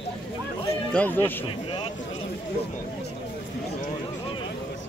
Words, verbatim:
Kad došao?